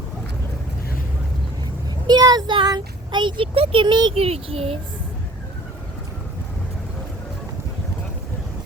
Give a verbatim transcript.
Birazdan ayıcıkla gemiye gireceğiz.